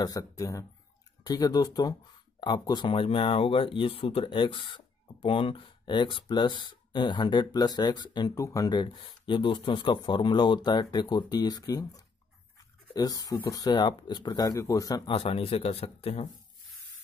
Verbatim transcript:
कर सकते हैं। ठीक है दोस्तों, आपको समझ में आया होगा। ये सूत्र x upon x plus hundred plus x into hundred, ये दोस्तों इसका फॉर्मूला होता है, ट्रिक होती है इसकी। इस सूत्र से आप इस प्रकार के क्वेश्चन आसानी से कर सकते हैं।